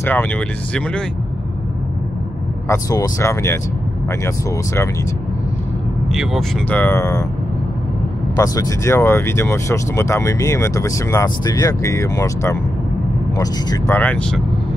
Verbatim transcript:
сравнивались с землей. От слова сравнять, а не от слова сравнить. И, в общем-то, по сути дела, видимо, все, что мы там имеем, это восемнадцатый век, и может там, может чуть-чуть пораньше.